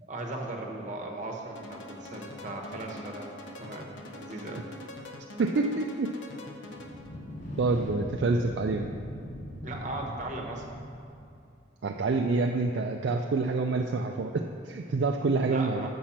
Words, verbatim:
عايز احضر الع- العصر بتاع الكونسيرت بتاع فلاش ده. لذيذ قوي. تقعد تفلسف عليهم. لا اقعد اتعلم اصلا. هتتعلم ايه يا ابني؟ انت تعرف كل حاجه هم لسه ما يعرفوها. انت تعرف كل حاجه هم لا